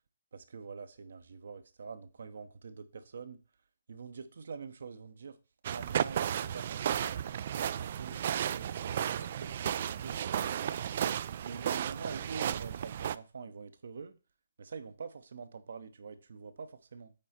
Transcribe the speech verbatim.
parce que voilà, c'est énergivore, et cetera. Donc quand ils vont rencontrer d'autres personnes, ils vont dire tous la même chose. Ils vont dire, ah, moi, les enfants, ils vont être heureux, mais ça, ils vont pas forcément t'en parler, tu vois, et tu le vois pas forcément.